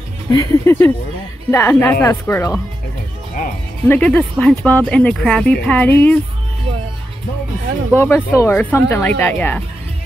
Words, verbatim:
Squirtle? no, that's no. not Squirtle. That's not Squirtle. Look at the SpongeBob and the Krabby Patties. What? Bulbasaur, something like that, yeah.